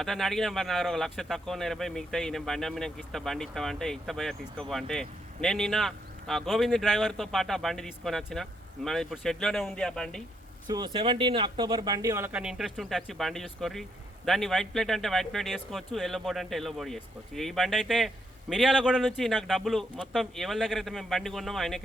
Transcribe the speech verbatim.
అతను అడిగిన మరి నా ఒక లక్ష తక్కువ ఇరవై మిగతా నేను బండి అమ్మినాక ఇస్తా బండి ఇస్తావంటే ఇస్తా భయ్యా తీసుకోపో అంటే నేను నిన్న గోవింద్ డ్రైవర్తో పాటు ఆ బండి తీసుకొని వచ్చిన. మన ఇప్పుడు షెడ్లోనే ఉంది ఆ బండి. సో సెవెంటీన్ అక్టోబర్ బండి, వాళ్ళకన్నా ఇంట్రెస్ట్ ఉంటే వచ్చి బండి చూసుకోర్రి. దాన్ని వైట్ ప్లేట్ అంటే వైట్ ప్లేట్ వేసుకోవచ్చు, ఎల్లో బోర్డ్ అంటే ఎల్లో బోర్డ్ వేసుకోవచ్చు. ఈ బండి అయితే మిర్యాలగూడ నుంచి నాకు డబ్బులు మొత్తం ఎవరి దగ్గర అయితే మేము బండి కొన్నామో ఆయన